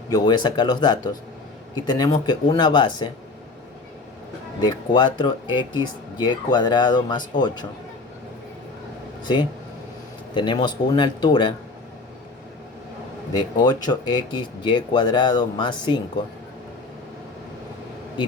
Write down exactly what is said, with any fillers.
Yo voy a sacar los datos y tenemos que una base de cuatro equis y cuadrado más ocho, ¿sí? Tenemos una altura de ocho equis y cuadrado más cinco y